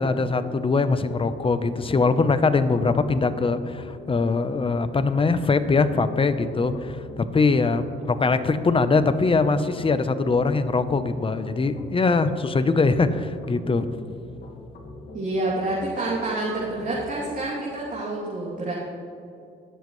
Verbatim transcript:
ada satu dua yang masih ngerokok gitu sih, walaupun mereka ada yang beberapa pindah ke uh, uh, apa namanya vape ya, vape gitu, tapi ya rokok elektrik pun ada, tapi ya masih sih ada satu dua orang yang ngerokok gitu, jadi ya susah juga ya gitu. Iya, berarti tantangan terberat kan sekarang kita tahu tuh berat